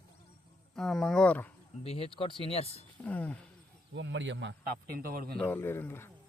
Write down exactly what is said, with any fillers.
మంగళవారం BH coat seniors Bommadi అమ్మ top టీంతో పడుకుంది